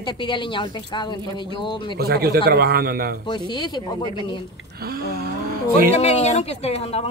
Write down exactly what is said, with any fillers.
Te pide aliñado el pescado, entonces yo me... O sea que usted trabajando andaba. Pues sí, sí, pues voy viniendo. Porque me dijeron que ustedes andaban